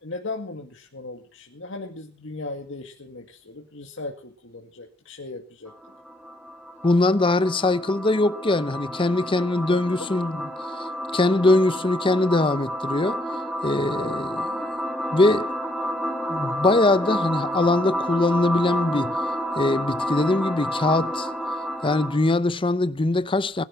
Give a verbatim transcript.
E neden bunu düşman olduk şimdi? Hani biz dünyayı değiştirmek istiyorduk. Recycle kullanacaktık, şey yapacaktık. Bundan daha recycle'da yok yani. Hani kendi kendinin döngüsünü kendi döngüsünü kendi devam ettiriyor. Ee, ve bayağı da hani alanda kullanılabilen bir e, bitki. Dediğim gibi kağıt, yani dünyada şu anda günde kaç tane